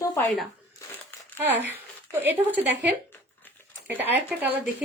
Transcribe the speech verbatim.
পারি না। হ্যাঁ, তো এটা হচ্ছে দেখেন, এটা আরেকটা কালার দেখে